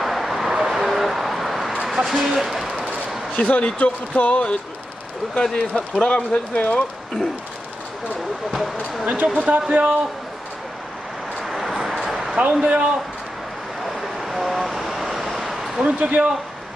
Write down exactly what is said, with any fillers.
하트 시선 이쪽부터 끝까지 돌아가면서 해주세요. 왼쪽부터 하트요. 가운데요. 오른쪽이요.